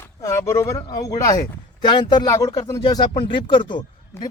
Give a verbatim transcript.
बरोबर उघड आहे. त्यानंतर लागवड करताना ज्यावेळेस आपण ड्रीप करतो, ड्रीप